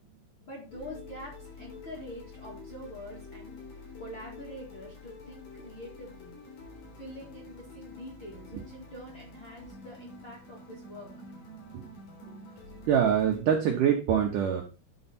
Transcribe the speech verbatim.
But those gaps encouraged observers and collaborators to think creatively, filling in missing details, which in turn enhanced the impact of his work. Yeah, that's a great point. Uh,